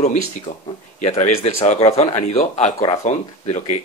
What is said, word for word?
místico, ¿no? Y a través del Sagrado Corazón han ido al corazón de lo que